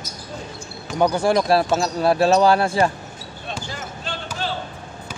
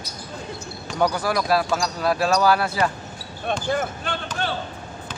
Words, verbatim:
Tumagusolok, pang dalawa na siya.